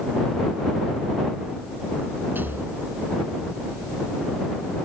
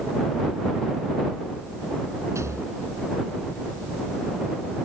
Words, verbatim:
(no speech)